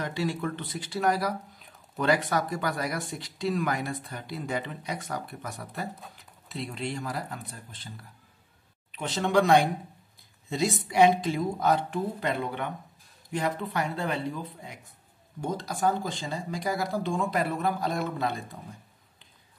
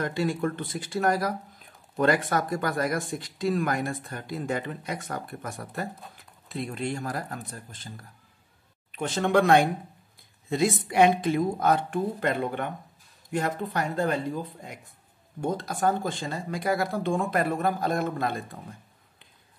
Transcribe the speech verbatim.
Thirteen equal to sixteen आएगा और x आपके पास आएगा sixteen minus thirteen, that mean x आपके पास आता है थ्री। और यही हमारा आंसर है क्वेश्चन का। Question number nine, risk and clue are to parallelogram, we have to find the value of x। बहुत आसान क्वेश्चन है। मैं क्या करता हूँ, दोनों पैरेललोग्राम अलग अलग बना लेता हूँ मैं।